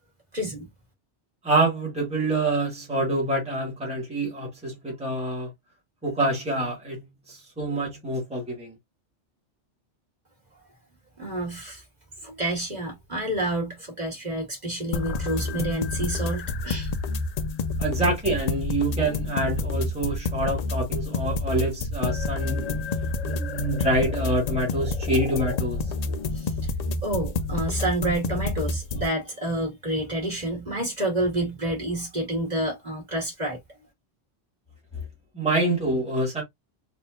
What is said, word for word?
Prison. I've dabbled uh, Sodo, but I'm currently obsessed with uh, Fukasia. It's so much more forgiving. Uh, f- Focaccia. I loved focaccia, especially with rosemary and sea salt. Exactly, and you can add also short of toppings or olives, uh, sun dried uh, tomatoes, cherry tomatoes. Oh, uh, sun-dried tomatoes. That's a great addition. My struggle with bread is getting the uh, crust right. Mine too. Uh,